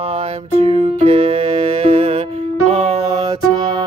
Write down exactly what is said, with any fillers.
time to care, a time